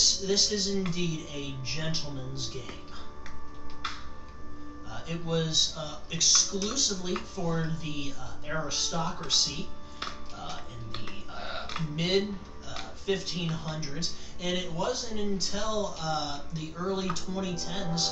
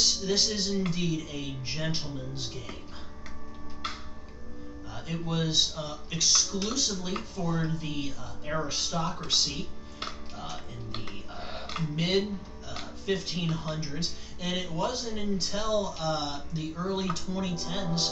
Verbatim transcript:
This is indeed a gentleman's game. Uh, it was uh, exclusively for the uh, aristocracy uh, in the uh, mid uh, fifteen hundreds, and it wasn't until uh, the early twenty tens